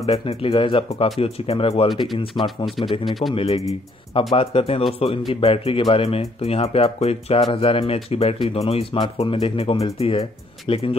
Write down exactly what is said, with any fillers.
Definitely guys आपको काफ़ी अच्छी कैमरा क्वालिटी इन स्मार्टफोन्स में देखने को मिलेगी। अब बात करते हैं दोस्तों इनकी बैटरी के बारे में। तो यहाँ पे आपको एक चार हज़ार एम ए एच की बैटरी दोनों ही स्मार्टफोन में देखने को मिलती है, लेकिन जो